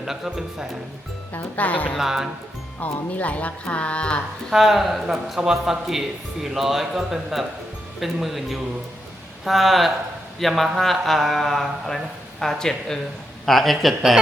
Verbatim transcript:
แล้วก็เป็นแสนแล้วแต่ก็เป็นล้านอ๋อมีหลายราคาถ้าแบบคาวาซากิสี่ร้อยก็เป็นแบบเป็นหมื่นอยู่ถ้ายามาฮ่า R อะไรนะ อาร์ เจ็ด เออ อาร์ เอ็กซ์ เจ็ดสิบแปด